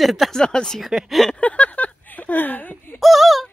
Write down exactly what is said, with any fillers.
Estás así, güey. ¡Oh!